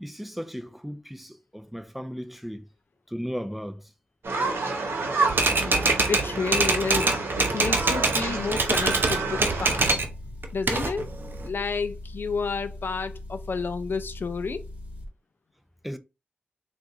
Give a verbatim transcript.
It's still such a cool piece of my family tree to know about. It really is. It makes you feel more connected to the past, doesn't it? Like you are part of a longer story.